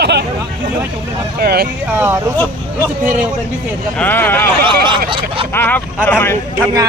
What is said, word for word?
ทีนี้ให้จบเลยครับรู้สึกรู้สึกเพลเร็วเป็นพิเศษครับครับทำงาน